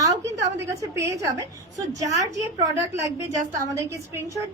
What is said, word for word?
তাও কিন্তু আমাদের কাছে পেয়ে যাবেন। সো যার যে প্রোডাক্ট লাগবে জাস্ট আমাদেরকে স্ক্রিনশট